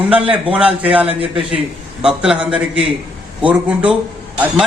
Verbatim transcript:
కుండల్నే బోనాలు చేయాలని చెప్పేసి భక్తులందరికీ కోరుకుంటూ